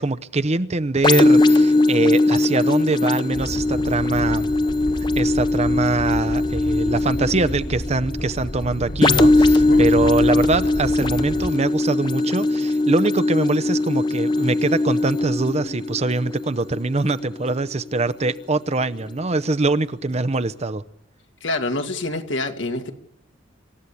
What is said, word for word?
como que quería entender eh, hacia dónde va al menos esta trama, esta trama, eh, la fantasía del que están, que están tomando aquí, ¿no? Pero la verdad, hasta el momento me ha gustado mucho. Lo único que me molesta es como que me queda con tantas dudas y pues obviamente cuando termina una temporada es esperarte otro año, ¿no? Eso es lo único que me ha molestado. Claro, no sé si en este, en este